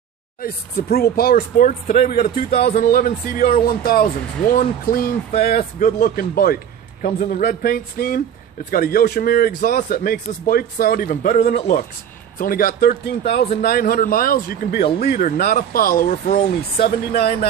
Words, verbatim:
It's Approval Power Sports. Today we got a two thousand eleven C B R one thousand. One clean, fast, good-looking bike. Comes in the red paint scheme. It's got a Yoshimura exhaust that makes this bike sound even better than it looks. It's only got thirteen thousand nine hundred miles. You can be a leader, not a follower, for only seventy-nine dollars.